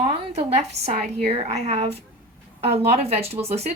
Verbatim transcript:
On the left side here, I have a lot of vegetables listed.